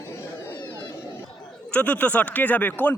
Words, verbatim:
চতুর্থ শট কে যাবে, কোন